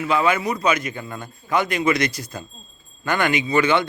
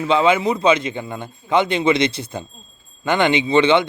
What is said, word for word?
బావాడి మూడు పాడు చేయకండి నాన్న, కావాలితే ఇంకోటి తెచ్చిస్తాను నాన్న, నీకు ఇంకోటి కావాలి